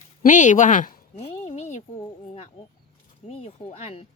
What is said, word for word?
มีอีกบ่ฮะนี่มีอยู่คู่เหงามีอยู่คู่อัน